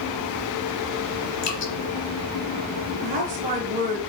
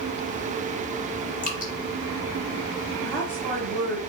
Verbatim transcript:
That's hard work.